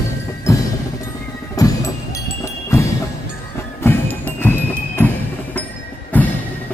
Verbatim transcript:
(no speech)